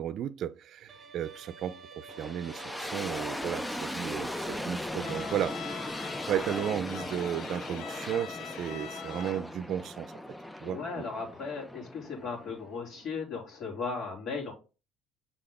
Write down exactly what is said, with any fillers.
doute, heu, tout simplement pour confirmer mes soupçons, heu, voilà, donc voilà, pas étonnamment en guise de d'introduction, c'est c'est vraiment du bon sens, en fait, tu vois? Ouais, alors après, est-ce que c'est pas un peu grossier de recevoir un mail